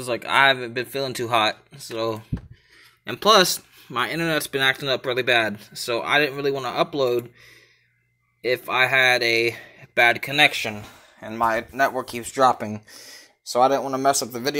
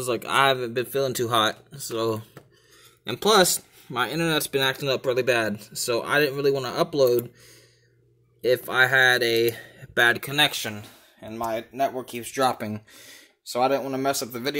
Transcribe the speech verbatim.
Like, I haven't been feeling too hot, so, and plus, my internet's been acting up really bad, so I didn't really want to upload if I had a bad connection, and my network keeps dropping, so I didn't want to mess up the video.